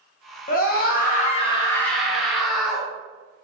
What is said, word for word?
(no speech)